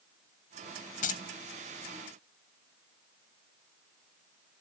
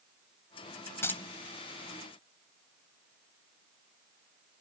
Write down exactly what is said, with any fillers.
(no speech)